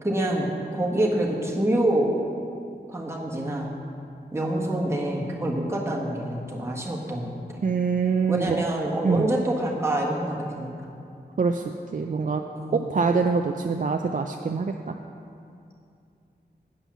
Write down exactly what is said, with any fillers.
그냥 거기에 그래도 주요 관광지나 명소인데 그걸 못 갔다는 게 좀 아쉬웠던 것 같아. 음, 왜냐면 어, 음, 언제 또 갈까 이런 생각이 드니까. 그럴 수 있지. 뭔가 꼭 봐야 되는 거 놓치면 나한테도 아쉽긴 하겠다.